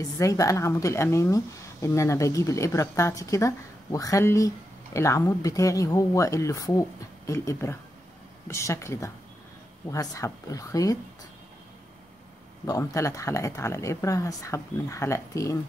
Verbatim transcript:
ازاي بقى العمود الامامي؟ ان انا بجيب الابره بتاعتي كده واخلي العمود بتاعي هو اللي فوق الابره بالشكل ده، وهسحب الخيط بقوم ثلاث حلقات على الابره، هسحب من حلقتين